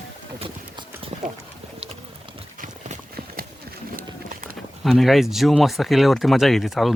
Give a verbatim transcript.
आणि काही जीव मस्त केल्यावरती मजा घेते चालून.